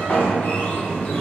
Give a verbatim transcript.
(no speech)